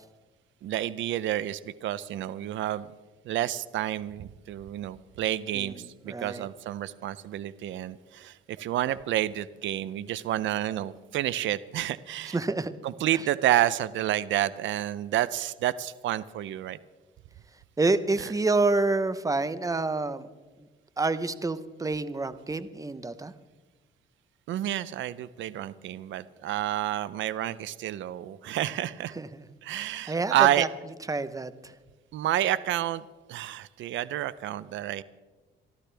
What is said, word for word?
the idea there is because you know you have less time to you know play games because Right. of some responsibility, and if you want to play that game you just want to you know finish it, complete the task, something like that, and that's that's fun for you, right? I- If you're fine, um, are you still playing rank game in Dota? Mm, yes, I do play rank game, but uh my rank is still low. I haven't I actually tried that. My account, the other account that I